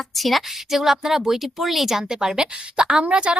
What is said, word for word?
না, যেগুলো আপনারা বইটি পড়লেই জানতে পারবেন। তো আমরা যারা